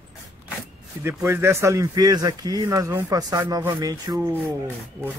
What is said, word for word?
E depois dessa limpeza aqui, nós vamos passar novamente o, o